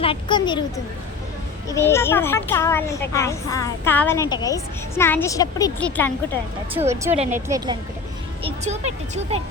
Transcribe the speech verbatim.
పట్టుకొని తిరుగుతుంది. ఇవి కావాలంటే కావాలంటే గైస్ స్నానం చేసేటప్పుడు ఇట్లా ఇట్లా అనుకుంటారంట. చూ చూడండి ఎట్లా ఎట్లా అనుకుంటారు. ఇది చూపెట్టి చూపెట్టి